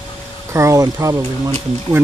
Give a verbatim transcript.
Carl and probably one from when